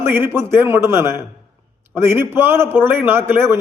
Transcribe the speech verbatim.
அந்த இனிப்பு தேன் மட்டும்தானே. அந்த இனிப்பான பொருளை நாக்கிலே கொஞ்சம்